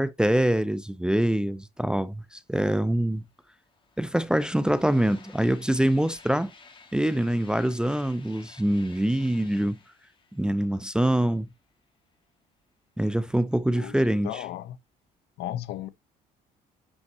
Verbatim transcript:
artérias, veias e tal. É um, ele faz parte de um tratamento. Aí eu precisei mostrar ele, né, em vários ângulos, em vídeo, em animação. Aí já foi um pouco Da diferente. hora. Nossa, um